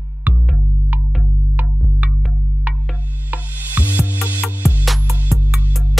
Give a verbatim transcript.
(no speech)